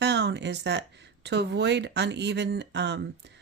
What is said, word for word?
found is that to avoid uneven um,